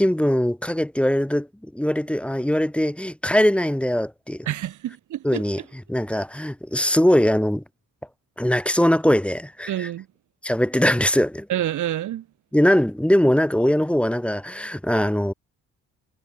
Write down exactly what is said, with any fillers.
新聞書けって言われると言われてあ、言われて帰れないんだよっていう風に、なんか、すごいあの、泣きそうな声でうん。喋ってたんですよね。うんうん。で、なんでもなんか親の方はなんか、あの